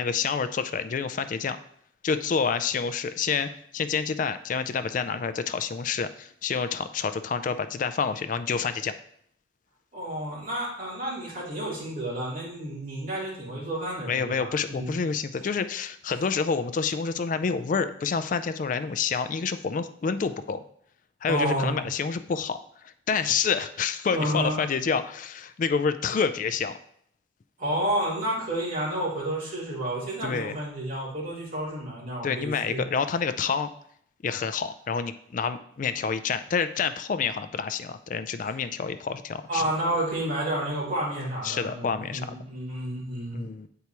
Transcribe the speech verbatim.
那个香味做出来，你就用番茄酱。就做完西红柿，先先煎鸡蛋，煎完鸡蛋把鸡蛋拿出来，再炒西红柿，西红柿炒炒出汤之后，把鸡蛋放过去，然后你就番茄酱。哦，那啊、呃那你还挺有心得的，那你你应该是挺会做饭的人。没有没有，不是我不是有心思，就是很多时候我们做西红柿做出来没有味儿，不像饭店做出来那么香。一个是我们温度不够，还有就是可能买的哦，西红柿不好。但是如果你放了番嗯，茄酱，那个味儿特别香。哦，那可以啊，那我回头试试吧。我现在没有对，番茄酱，我回头去超市买点儿，我对你买一个，可以试试。然后它那个汤也很好，然后你拿面条一蘸，但是蘸泡面好像不大行啊，但是就拿面条一泡是挺好吃的。啊，那我可以买点儿那个挂面啥的。是的，挂面啥的。嗯嗯嗯嗯。嗯。